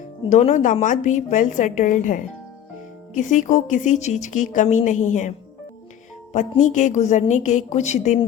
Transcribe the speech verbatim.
दोनों दामाद भी वेल सेटल्ड हैं। किसी को किसी चीज़ की कमी नहीं है। पत्नी के गुजरने के कुछ दिन